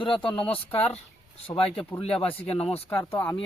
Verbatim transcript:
তো নমস্কার সবাইকে, পুরুলিয়াবাসীকে নমস্কার। তো আমি